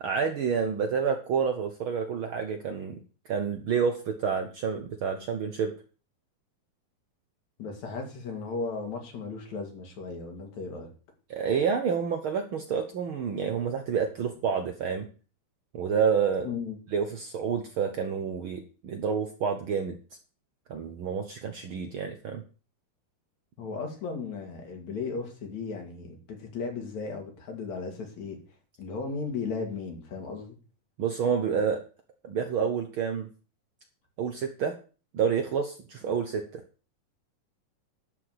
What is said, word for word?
عادي يعني بتابع كورة فبتفرج على كل حاجة. كان كان البلاي اوف بتاع الشام بتاع الشامبيونشيب. بس حاسس ان هو ماتش ملوش لازمة شوية، ولا انت ايه رأيك؟ يعني هم خلاك مستوياتهم، يعني هم تحت بيقتلوا في بعض، فاهم؟ وده مم. بلاي اوف الصعود، فكانوا بي- بيضربوا في بعض جامد. كان الماتش كان شديد يعني، فاهم؟ هو اصلا البلاي اوفس دي يعني بتتلعب ازاي، او بتحدد على اساس ايه؟ اللي هو مين بيلعب مين، فاهم قصدي؟ بص هما بيبقى بياخدوا أول كام، أول ستة. دوري يخلص تشوف أول ستة.